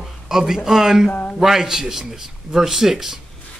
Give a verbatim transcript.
of the unrighteousness. Verse six.